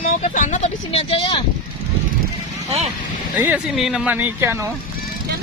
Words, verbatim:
Mau ke sana atau di sini aja ya? Ah, iya sini nemani Kiano.